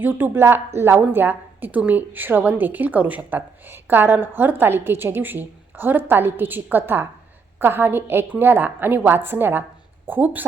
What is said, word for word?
यूट्यूबला लावून द्या, ती तुम्ही श्रवण देखील करू शकतात. कारण हरतालिकेच्या दिवशी हरतालिकेची कथा कहाणी ऐकण्याला आणि वाचण्याला खूप